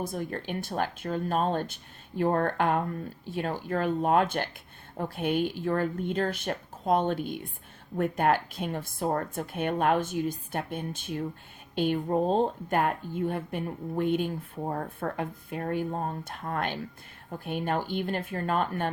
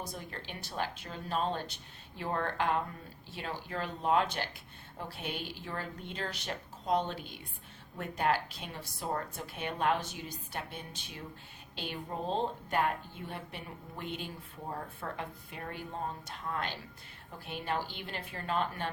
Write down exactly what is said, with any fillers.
your intellect, your knowledge, your, um, you know, your logic, okay, your leadership qualities with that King of Swords, okay, allows you to step into a role that you have been waiting for for a very long time. Okay, now even if you're not in a